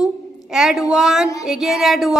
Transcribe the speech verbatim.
add one, again add one.